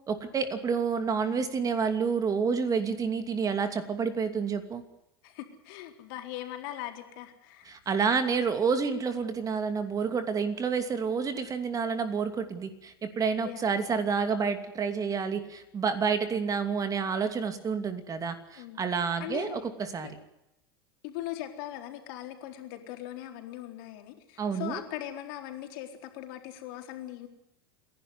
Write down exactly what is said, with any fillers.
ఒకటే ఇప్పుడు non veg తినేవాళ్ళు రోజు వెజ్ తిని, తిని ఎలా చప్పబడిపోతుంది జెప్పు? అబ్బా! ఏమన్నా లాజిక్కా? అలానే రోజు ఇంట్లో ఫుడ్ తినాలన్నా బోర్ కొట్టదా? ఇంట్లో వేసే రోజు టిఫిన్ తినాలన్నా బోర్ కొట్టిద్ది. ఎప్పుడైనా యాహ్! ఒకసారి సరదాగా బయట ట్రై చేయాలి, బ బయట తిందాము అనే ఆలోచన వస్తూ ఉంటుంది కదా! హ్మ్. అలాగే అంటే ఒక్కొక్కసారి. ఇప్పుడు నువ్వు చెప్పావు గదా! మీ కాలనీకి కొంచెం దగ్గరలోనే అవన్నీ ఉన్నాయని. సో, అవును. అక్కడేమన్నా అవన్నీ చేసేటప్పుడు వాటి సువాసన నీ